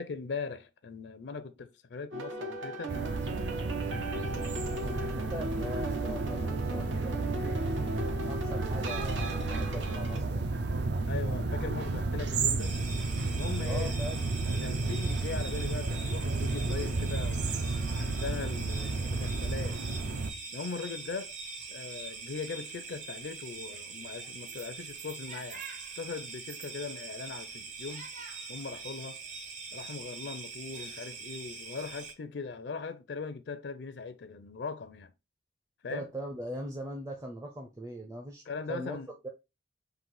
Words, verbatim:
لك امبارح ان لما انا كنت في سفريه مصر قبل كده. لا لا لا لا لا. أحسن حاجة بحب أسمع مصر. ايوه فاكر برضه قلت لك اليوم ده. المهم اه ايه، فاهم. كان في جه على بالي بقى كان في واحد بيجي ضيف كده اشتغل مدخلات. المهم الراجل ده آه، هي جابت شركه استعجلت وما عرف- ما عرفتش تتواصل معايا. اتصلت بشركه كده من اعلان على التلفزيون، هم راحوا لها، راحوا مغير لها الموتور ومش عارف ايه، وغيروا حاجات كتير كده، غيروا حاجات تقريبا جبت تلات آلاف جنيه ساعتها، كان رقم يعني. فاهم. تلات آلاف ده أيام زمان، ده كان رقم كبير، ده مفيش الكلام ده كان مثلا موظف ده.